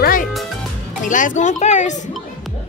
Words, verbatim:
Right. Eli's going first.